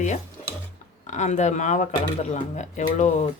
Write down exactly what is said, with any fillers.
அந்த மாவை கலந்துடலாங்க. எவ்வளோ